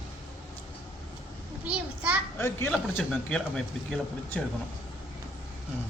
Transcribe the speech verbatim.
கீழே பிடிச்சிருந்தேன் கீழே இப்படி கீழே பிடிச்சி எடுக்கணும். ம்